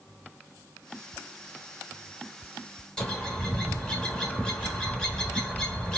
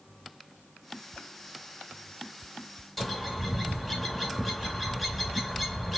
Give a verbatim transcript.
(no speech)